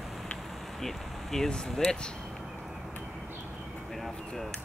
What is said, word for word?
It is lit. We'd have to